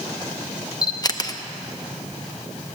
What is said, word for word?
(no speech)